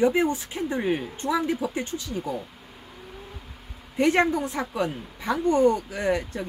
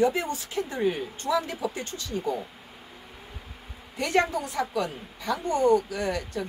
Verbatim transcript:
여배우 스캔들 중앙대 법대 출신이고 대장동 사건 방북 어, 저기